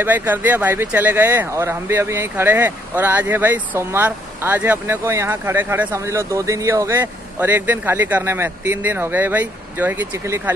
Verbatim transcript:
भाई कर दिया, भाई भी चले गए और हम भी अभी यहीं खड़े हैं। और आज है भाई सोमवार, आज है अपने को यहाँ खड़े खड़े समझ लो दो दिन ये हो गए और एक दिन खाली करने में तीन दिन हो गए भाई, जो है कि चिखली खाली